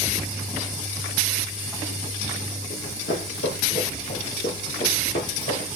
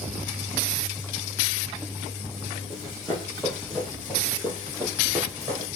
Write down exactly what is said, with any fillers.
(no speech)